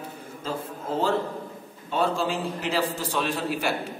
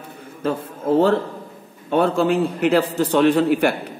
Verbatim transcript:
the over overcoming heat of the solution effect.